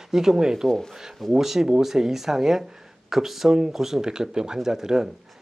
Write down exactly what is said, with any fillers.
이 경우에도 오십오 세 이상의 급성 고수동백혈병 환자들은